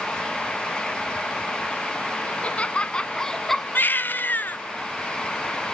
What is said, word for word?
(no speech)